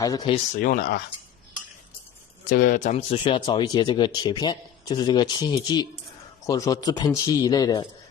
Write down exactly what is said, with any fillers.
还是可以使用的啊。这个咱们只需要找一节这个铁片，就是这个清洗剂或者说自喷漆一类的